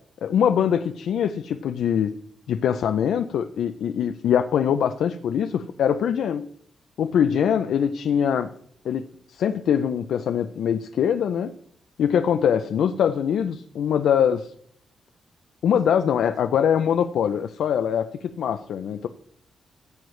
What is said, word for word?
Uma banda que tinha esse tipo de, de pensamento e, e, e apanhou bastante por isso era o Pearl Jam. O Pearl Jam, ele tinha, ele sempre teve um pensamento meio de esquerda, né? E o que acontece? Nos Estados Unidos, uma das... Uma das, não, é, agora é um monopólio, é só ela, é a Ticketmaster, né? Então,